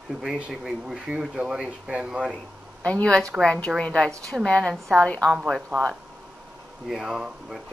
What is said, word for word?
who basically refused to let him spend money. And U S grand jury indicts two men in Saudi envoy plot. Yeah, but